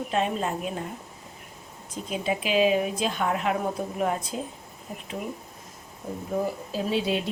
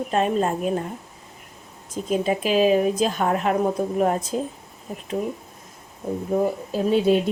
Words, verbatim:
Time লাগে না। চিকেনটাকে ওই যে হাড় হাড় মতোগুলো আছে একটু ওইগুলো এমনি রেডি